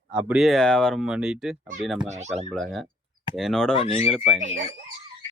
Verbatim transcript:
அப்படியே வியாபாரம் பண்ணிட்டு அப்படியே நம்ம கிளம்பலாங்க. என்னோட நீங்களும் பயணிங்க.